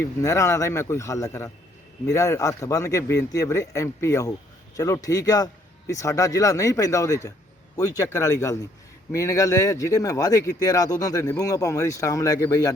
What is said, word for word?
ਨਹਿਰਾਂ ਵਾਲਿਆਂ ਦਾ ਮੈਂ ਕੋਈ ਹੱਲ ਕਰਾਂ। ਮੇਰਾ ਹੱਥ ਬੰਨ ਕੇ ਬੇਨਤੀ ਹੈ ਵੀਰੇ, ਐਮ ਪੀ ਆ ਉਹ, ਚਲੋ ਠੀਕ ਆ ਵੀ ਸਾਡਾ ਜ਼ਿਲ੍ਹਾ ਨਹੀਂ ਪੈਂਦਾ ਉਹਦੇ 'ਚ, ਕੋਈ ਚੱਕਰ ਵਾਲੀ ਗੱਲ ਨਹੀਂ। ਮੇਨ ਗੱਲ ਇਹ ਜਿਹੜੇ ਮੈਂ ਵਾਅਦੇ ਕੀਤੇ ਆ ਰਾਤ ਉਹਨਾਂ 'ਤੇ ਨਿਭੂੰਗਾ, ਭਾਵੇਂ ਦੀ ਸਟਾਮ ਲੈ ਕੇ ਬਈ